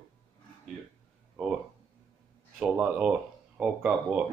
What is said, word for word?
Hier. Oh. Soldaat. Oh. Op kap. Oh.